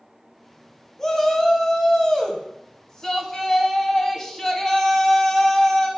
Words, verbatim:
Woohoo! Selfish sugar!